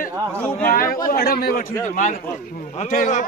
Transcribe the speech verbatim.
वो अड़ा में वठी माल